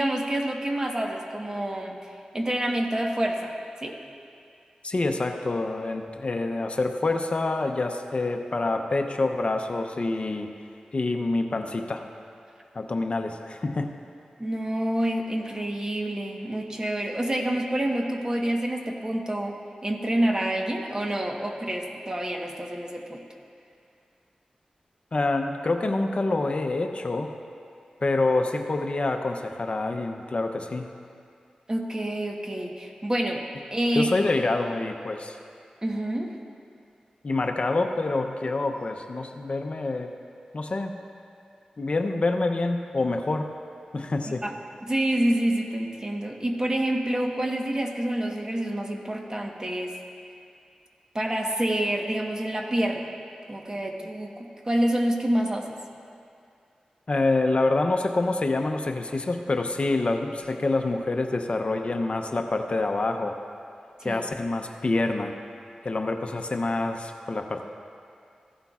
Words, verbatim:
Digamos, ¿qué es lo que más haces? Como entrenamiento de fuerza, ¿sí? Sí, exacto. En- en hacer fuerza ya s- eh, para pecho, brazos y, y mi pancita, abdominales. No, in- increíble, muy chévere. O sea, digamos, por ejemplo, ¿tú podrías en este punto entrenar a alguien o no? ¿O crees todavía no estás en ese punto? Ah, creo que nunca lo he hecho, pero sí podría aconsejar a alguien, claro que sí. Ok, ok. Bueno, Yo soy eh, delgado y pues ujú. y marcado, pero quiero pues no s- verme, no sé, bien, verme bien o mejor. Sí. Ah, sí, sí, sí, sí, te entiendo. Y por ejemplo, ¿cuáles dirías que son los ejercicios más importantes para hacer, digamos, en la pierna? Como que tú, cu- ¿cuáles son los que más haces? Eh, la verdad no sé cómo se llaman los ejercicios, pero sí, las- sé que las mujeres desarrollan más la parte de abajo, que Sí. hacen más pierna. El hombre pues hace más por la parte.